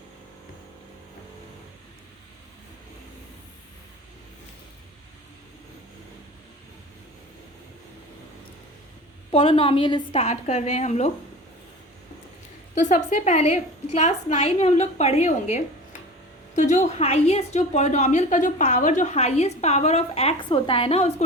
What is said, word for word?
Polynomial start कर रहे हैं हम लोग। तो सबसे पहले क्लास नाइन में हम लोग पढ़े होंगे, तो जो हाईएस्ट जो पॉलिनोमियल का जो पावर जो हाईएस्ट पावर ऑफ एक्स होता है ना, उसको